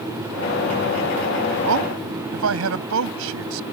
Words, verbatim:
Oh, if I had a boat, she exclaimed.